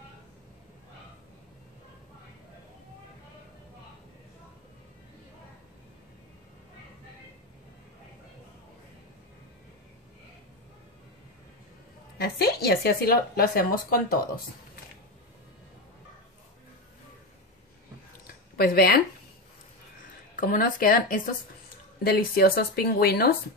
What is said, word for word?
Así, y así así lo, lo hacemos con todos. Pues vean cómo nos quedan estos deliciosos pingüinos.